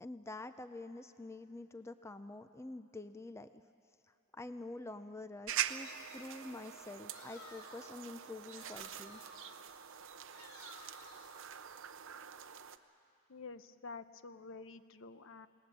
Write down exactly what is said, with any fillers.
and that awareness made me to the calmer in daily life. I no longer rush to prove myself. I focus on improving quietly. Yes, that's so very true.